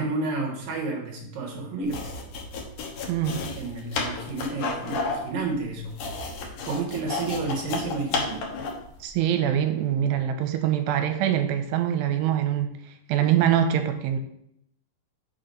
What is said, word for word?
una outsider de toda su familia. Mm. En el fascinante eso. ¿Vos viste la serie Adolescencia Mexicana? Sí, la vi, mira, la puse con mi pareja y la empezamos y la vimos en, un, en la misma noche porque